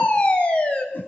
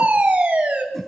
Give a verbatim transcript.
(no speech)